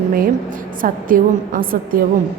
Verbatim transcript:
നന്മയും സത്യവും അസത്യവും